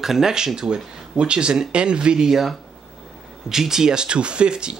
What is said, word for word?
connection to it, which is an NVIDIA G T S two fifty.